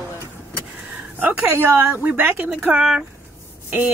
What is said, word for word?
Okay, y'all, we back in the car.